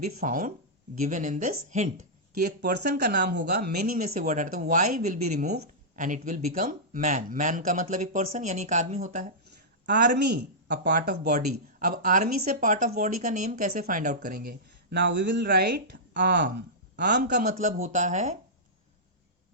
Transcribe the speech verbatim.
Be found given in this hint कि एक person का नाम होगा, मेनी में से वर्ड हटाते हैं, Y will be removed and it will become man. Man का मतलब एक पर्सन यानी एक आदमी होता है। Army a part of body, अब आर्मी से पार्ट ऑफ बॉडी का नेम कैसे फाइंड आउट करेंगे? Now we will write arm. Arm का मतलब होता है